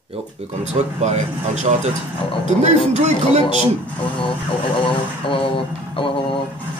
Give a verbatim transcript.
Jo, willkommen zurück bei Uncharted. The Nathan Drake Collection.